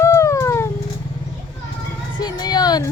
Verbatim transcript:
Sino yun?